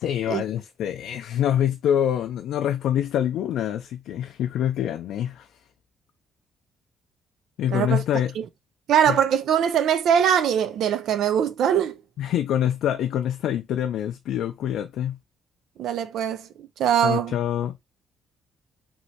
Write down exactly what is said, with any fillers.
Sí, Eh, igual, este, no has visto, no, no respondiste alguna, así que yo creo que gané. Y Claro, con pues esta, aquí. Claro, porque es que uno se me sé el anime de los que me gustan. y con esta, y con esta victoria me despido, cuídate. Dale pues, Chao, chao. chao.